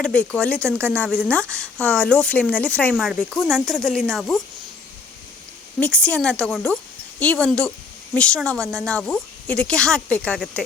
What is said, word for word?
ಮಾಡಬೇಕು. ಅಲ್ಲಿ ತನಕ ನಾವು ಇದನ್ನು ಲೋ ಫ್ಲೇಮ್ನಲ್ಲಿ ಫ್ರೈ ಮಾಡಬೇಕು. ನಂತರದಲ್ಲಿ ನಾವು ಮಿಕ್ಸಿಯನ್ನು ತಗೊಂಡು ಈ ಒಂದು ಮಿಶ್ರಣವನ್ನು ನಾವು ಇದಕ್ಕೆ ಹಾಕಬೇಕಾಗತ್ತೆ.